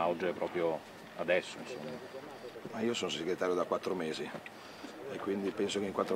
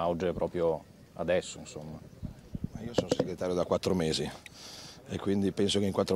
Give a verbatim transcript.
auge proprio adesso, insomma. Ma io sono segretario da quattro mesi e quindi penso che in quattro